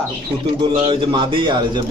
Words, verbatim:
পুতুল দোলনা ওই যে মাদি আর যে